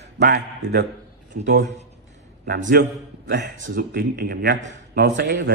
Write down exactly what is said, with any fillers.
Bài thì được chúng tôi làm riêng để sử dụng kính anh em nhé. Nó sẽ